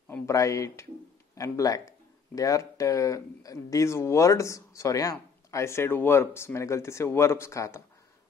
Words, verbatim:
bright and black. They are uh, these words, sorry हाँ I said verbs, मैंने गलती से verbs कहा था.